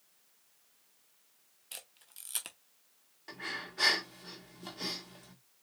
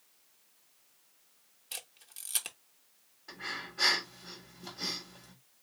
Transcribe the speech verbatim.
(no speech)